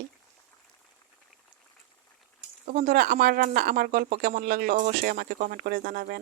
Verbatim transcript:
তো বন্ধুরা, আমার রান্না আমার গল্প কেমন লাগলো অবশ্যই আমাকে কমেন্ট করে জানাবেন।